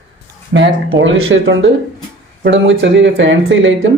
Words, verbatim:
മാറ്റ് polish ചെയ്തിട്ടുണ്ട്. ഇവിടെ നമുക്ക് ചെറിയൊരു ഫാൻസി ലൈറ്റും